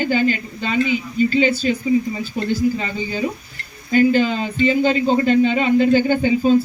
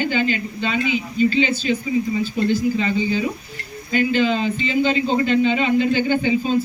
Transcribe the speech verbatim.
దాన్ని దాన్ని యూటిలైజ్ చేసుకుని ఇంత మంచి పొజిషన్కి రాగలిగారు. అండ్ సీఎం గారు ఇంకొకటి అన్నారు, అందరి దగ్గర సెల్ ఫోన్స్